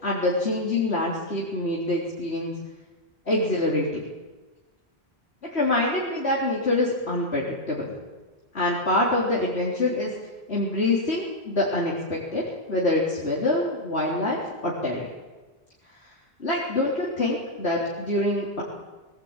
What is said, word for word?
and the changing landscape made the experience exhilarating. It reminded me that nature is unpredictable, and part of the adventure is embracing the unexpected, whether it's weather, wildlife, or terrain. Like, don't you think that during a